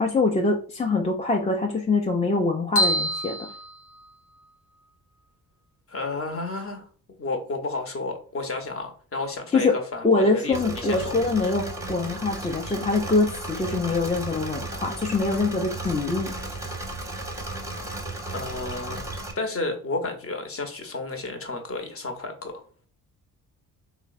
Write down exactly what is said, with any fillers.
而且我觉得像很多快歌，他就是那种没有文化的人写的。呃，我我不好说，我想想啊，让我想出就是来一个反我的说，我的例子，你先说。我说的没有文化，指的是他的歌词就是没有任何的文化，就是没有任何的底蕴。嗯、但是我感觉啊像许嵩那些人唱的歌也算快歌。